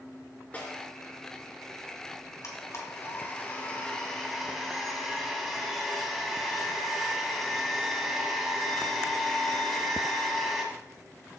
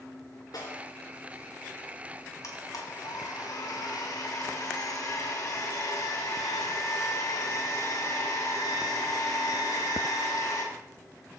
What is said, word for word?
(no speech)